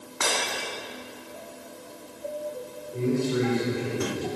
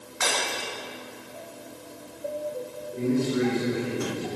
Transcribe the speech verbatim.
In this race,